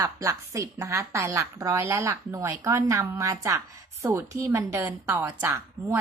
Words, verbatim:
กับหลักสิบนะคะแต่หลักร้อยและหลักหน่วยก็นำมาจากสูตรที่มันเดินต่อจากงวด